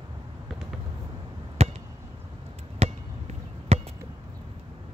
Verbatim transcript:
(no speech)